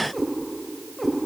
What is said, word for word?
(no speech)